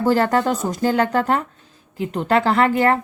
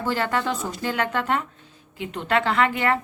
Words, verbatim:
हो जाता तो सोचने लगता था कि तोता कहाँ गया।